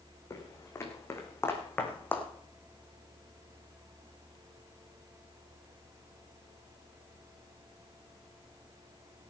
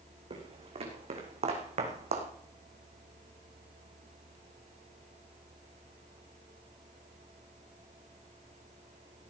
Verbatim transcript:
(no speech)